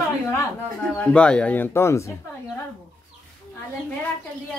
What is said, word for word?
para llorar. No, no, vale. Vaya, y entonces. Es para llorar vos. A la espera que el día